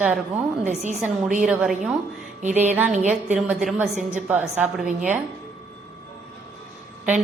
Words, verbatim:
இருக்கும். இந்த சீசன் முடிகிற வரையும் இதே தான் நீங்கள் திரும்ப திரும்ப செஞ்சு பா சாப்பிடுவீங்க.